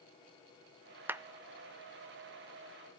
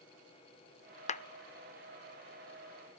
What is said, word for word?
(no speech)